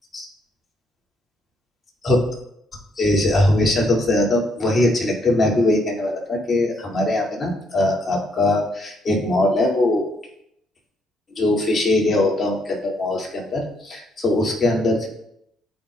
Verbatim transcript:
अब एश हमेशा तो सबसे ज़्यादा वही अच्छी लगती है, मैं भी वही कहने वाला था कि हमारे यहाँ पे ना अ, आपका एक मॉल है वो जो फिश एरिया होता है उनके अंदर, मॉल्स के अंदर, सो उसके अंदर